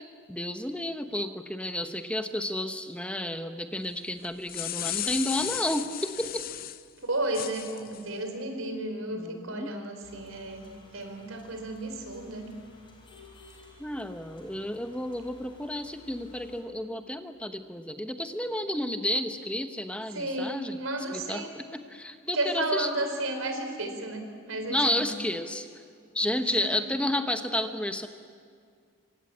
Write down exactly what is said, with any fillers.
Deus o livre, pô, porque o negócio é que as pessoas, né, dependendo de quem tá brigando lá, não tem dó, não. Pois é, Deus me livre, viu? Eu fico olhando assim, é, é muita coisa absurda. Ah, eu, eu vou, eu vou procurar esse filme. Peraí, que eu, vou- eu vou até anotar depois ali. Depois você me manda o nome dele, escrito, sei lá, Sim, mensagem, manda escrita. sim. Eu Porque quero falando assistir. assim é mais difícil, né? Mas eu Não, te eu mando. esqueço. Gente, eu- teve um rapaz que eu tava conversando.